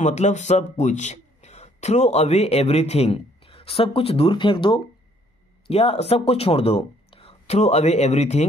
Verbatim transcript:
मतलब सब कुछ। थ्रो अवे एवरीथिंग, सब कुछ दूर फेंक दो या सब कुछ छोड़ दो। Throw away everything